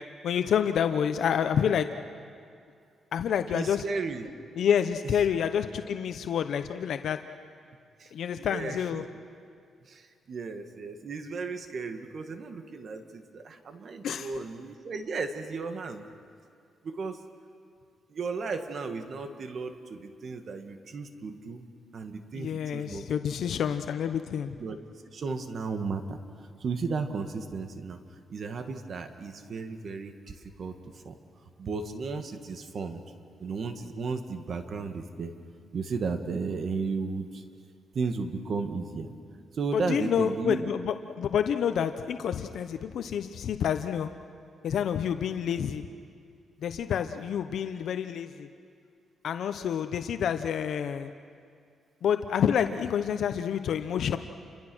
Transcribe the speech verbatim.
When you tell me that voice, I, I I feel like I feel like you are It's just scary. yes, it's scary. You are just choking me sword like something like that. You understand? Yeah. So Yes, yes. It's very scary because they're not looking at it. "Ah, am I the one? You say, yes, it's your hand. Because your life now is now tailored to the things that you choose to do and the things you choose not yes, your to do. decisions and everything. Your decisions now matter. So you see that consistency now is a habit that is very, very difficult to form. But once it is formed, you know, once it, once the background is there, you see that uh, you would, things will become easier. So But do that's you the thing. know? Wait, but, You, but, but but do you know that inconsistency? People see, see it as you know a sign of you being lazy. They see it as you being very lazy, and also they see it as a. But I feel like inconsistency has to do with your emotion.